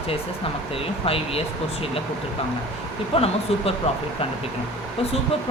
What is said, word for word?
Chases நமக்கு தெரியும் five years கொஸ்டினில் கொடுத்துருக்காங்க. இப்போ நம்ம சூப்பர் ப்ராஃபிட் கண்டுபிடிக்கணும். இப்போ சூப்பர்